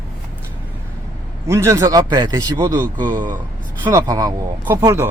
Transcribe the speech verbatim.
운전석 앞에 대시보드 그 수납함하고 컵홀더